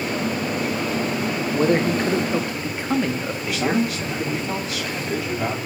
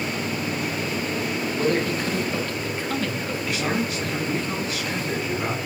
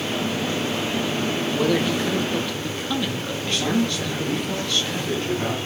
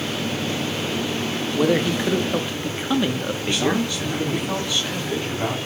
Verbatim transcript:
whether he could have helped the becoming of Bigger. He felt savage about